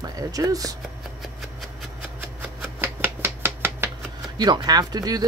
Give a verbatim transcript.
my edges. You don't have to do this.